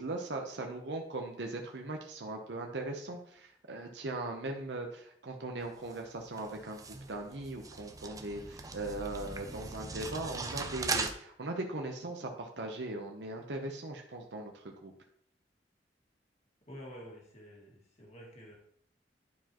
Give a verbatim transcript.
là, ça, ça nous rend comme des êtres humains qui sont un peu intéressants. Euh, tiens, même euh, quand on est en conversation avec un groupe d'amis ou quand on est euh, dans un débat, on a des, on a des connaissances à partager. On est intéressant, je pense, dans notre groupe. Ouais, ouais, ouais, c'est c'est vrai que